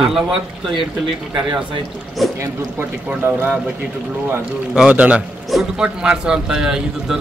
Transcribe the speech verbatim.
ನಲವತ್ತು ಎಂಟು ಲೀಟರ್ ಕರೆ ಹೊಸ ಇತ್ತು. ಏನ್ ದುಡ್ಡು ಕೊಟ್ಟು ಇಟ್ಕೊಂಡವ್ರ ಬಕೀಟ್ಗಳು ಅದು ದುಡ್ಡು ಕೊಟ್ಟು ಮಾಡ್ಸೋಂತ ಇದು